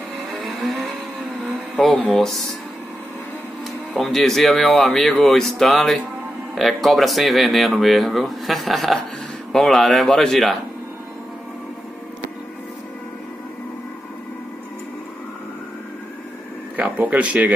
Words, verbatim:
Ô moço, como dizia meu amigo Stanley, é cobra sem veneno mesmo, viu? Vamos lá, né? Bora girar. Daqui a pouco ele chega.